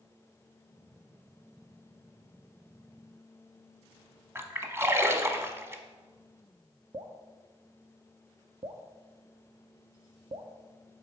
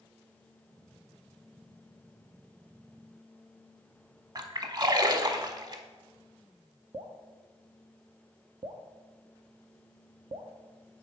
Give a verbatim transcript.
(no speech)